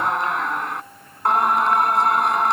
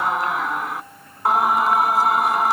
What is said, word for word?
(no speech)